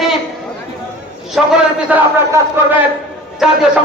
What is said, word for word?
সকলের বিচারে আপনারা কাজ করবেন। জাতীয়